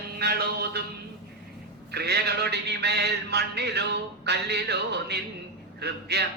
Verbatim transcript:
ക്രിയകളൊടിനിമേൽ മണ്ണിലോ കല്ലിലോ നിൻ ഹൃദയ